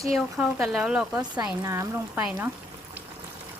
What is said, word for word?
เจียวเข้ากันแล้วเราก็ใส่น้ำลงไปเนาะ